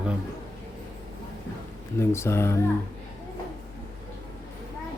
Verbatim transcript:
ครับหนึ่งสาม